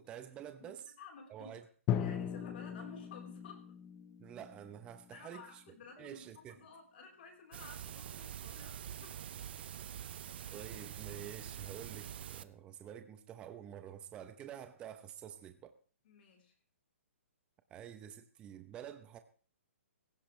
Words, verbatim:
كنت عايز بلد بس لا او عايز؟ مفتوحة، يعني سيبها بلد أو محافظة. لا انا هفتحها أنا ما لك في أعرفش الشغل، البلاد ماشي يا ست. والمحافظات، أنا كويس إن أنا عارفة مصر القاهرة. طيب ماشي هقول لك، آه، واسيبها لك مفتوحة اول مرة، بس بعد كده هبدأ اخصص لك بقى. ماشي. عايز يا ستي بلد بحرف